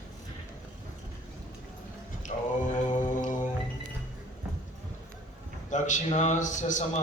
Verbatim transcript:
ओम दक्षिणास्य समा